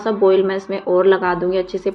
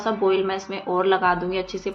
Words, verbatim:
सा बॉईल मैं इसमें और लगा दूंगी अच्छे से